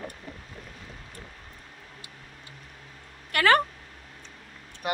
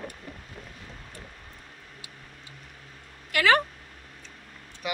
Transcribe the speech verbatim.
কেন?